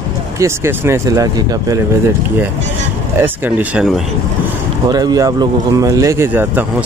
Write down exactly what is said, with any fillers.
किस किस ने इस इलाके का पहले विजिट किया है इस कंडीशन में, और अभी आप लोगों को मैं लेके जाता हूँ